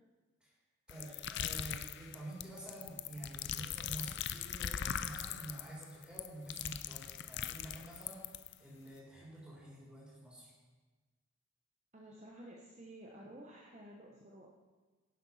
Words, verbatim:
طيب آه، طب انت مثلا يعني لسه ما عايزه تكون ولسه مش ضامن، يعني ايه المكان مثلا اللي تحب تروحيه دلوقتي في مصر؟ أنا صراحة نفسي أروح الأقصر